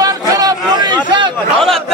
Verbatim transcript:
Ankara Polis!